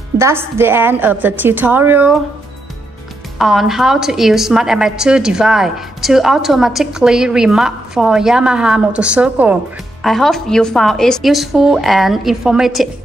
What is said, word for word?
That's the end of the tutorial on how to use Smart M I two device to automatically remap for Yamaha motorcycle. I hope you found it useful and informative.